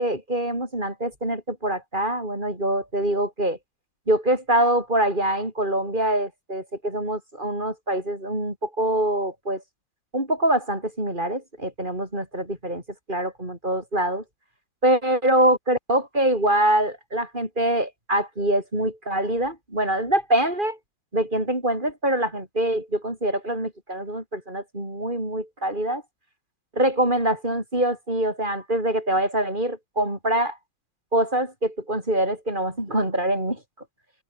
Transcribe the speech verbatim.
qué, qué emocionante es tenerte por acá. Bueno, yo te digo que yo que he estado por allá en Colombia, este, sé que somos unos países un poco, pues, un poco bastante similares. Eh, tenemos nuestras diferencias, claro, como en todos lados, pero creo que igual la gente aquí es muy cálida. Bueno, depende de quién te encuentres, pero la gente, yo considero que los mexicanos somos personas muy, muy cálidas. Recomendación sí o sí, o sea, antes de que te vayas a venir, compra cosas que tú consideres que no vas a encontrar en México.